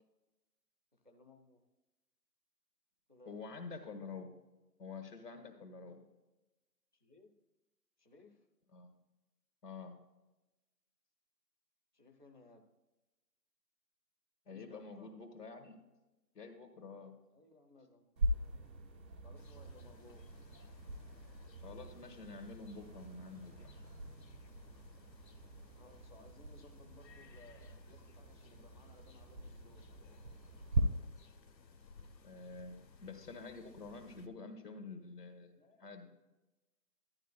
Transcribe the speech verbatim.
نكلمه هو ثلاثي. عندك ولا روح؟ هو شريف عندك ولا روح؟ شريف. شريف. اه. اه. شريف هنا يا ابني. مش هيبقى موجود بكرة. بكرة يعني؟ جاي بكرة اه. أيوة يا عم يبقى. خلاص هو هيبقى موجود. خلاص ماشي، نعملهم بكرة من عندك يعني. خلاص عايزين نظبط برضه ال- الواد بتاعك عشان يبقى معانا لبان على الأسبوع. آه بس أنا هاجي بكرة وأمشي، بكرة أمشي يوم الأحد.